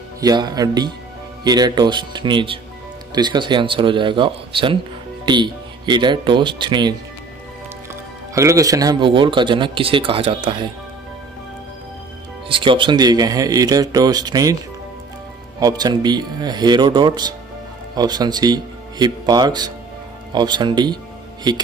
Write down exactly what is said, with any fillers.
या D Eratosthenes. तो इसका सही आंसर हो जाएगा ऑप्शन डी इरेटोस्थनीज। अगला क्वेश्चन है भूगोल का जनक किसे कहा जाता है। इसके ऑप्शन दिए गए हैं Eratosthenes, option B Herodotus, option C हिप्पार्क्स, option D